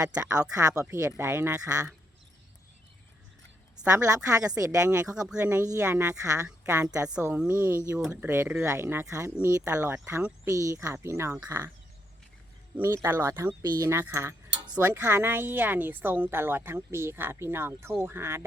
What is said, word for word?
จะเอาคาประเภทใดนะคะสำหรับคาเกษตรแดงไงของอำเภอในเยียนะคะการจัดส่งมีอยู่เรื่อยๆนะคะมีตลอดทั้งปีค่ะพี่น้องค่ะมีตลอดทั้งปีนะคะสวนคาในเยียนี่ส่งตลอดทั้งปีค่ะพี่น้องโทรหา